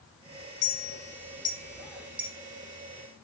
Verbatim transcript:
(no speech)